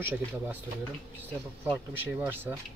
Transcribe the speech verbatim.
Bu şekilde bastırıyorum. Sizde farklı bir şey varsa